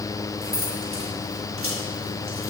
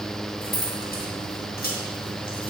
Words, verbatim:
(no speech)